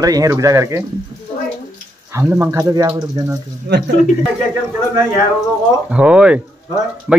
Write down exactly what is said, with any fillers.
यहीं रुक जा करके हम लोग मंखा तो ब्याह रुक जाना तो होय